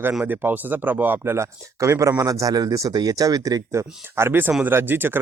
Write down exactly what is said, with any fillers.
भागांमध्ये पावसाचा प्रभाव आपल्याला कमी प्रमाणात झालेला दिसत आहे। याच्या व्यतिरिक्त अरबी समुद्रात जी चक्र